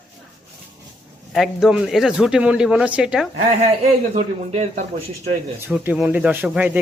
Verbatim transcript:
একদম এটা ঝুটি মুন্ডি মনে হচ্ছে এটা। হ্যাঁ হ্যাঁ এই যে ঝুটি মুন্ডি, তার বৈশিষ্ট্য এই যে ঝুটি মুন্ডি। দর্শক ভাই